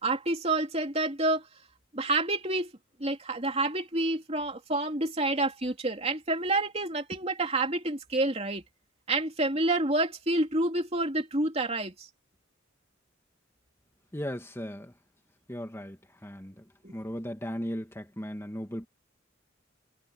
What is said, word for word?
Artists all said that the habit we f- like ha- the habit we from form decide our future, and familiarity is nothing but a habit in scale, right? And familiar words feel true before the truth arrives. Yes, uh, you're right. And moreover, the Daniel Kahneman, a Nobel